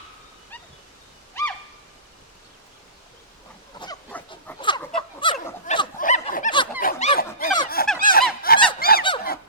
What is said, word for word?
(no speech)